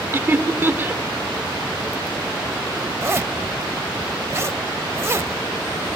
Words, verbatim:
(no speech)